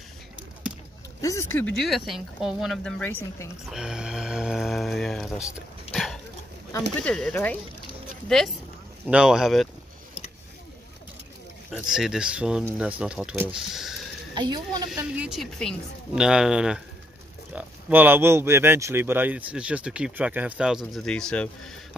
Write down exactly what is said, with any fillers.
This is Scooby-Doo, I think, or one of them racing things. Uh, yeah, that's the... I'm good at it, right? This? No, I have it. Let's see, this one, that's not Hot Wheels. Are you one of them YouTube things? No, no, no. Well, I will be eventually, but I, it's, it's just to keep track. I have thousands of these, so